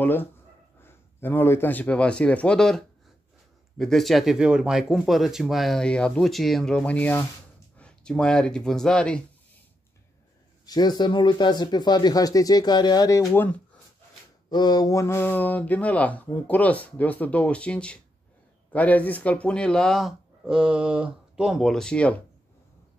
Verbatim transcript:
Nu-l uităm și pe Vasile Fodor. Vedeți ce A T V-uri mai cumpără, ce mai aduce în România, ce mai are de vânzare. Și să nu-l uitați pe Fabi H T C, care are un, un din ăla, un Cross de o sută douăzeci și cinci, care a zis că îl pune la uh, tombolă și el.